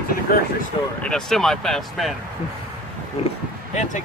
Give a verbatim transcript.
to the grocery store in a semi-fast manner. And take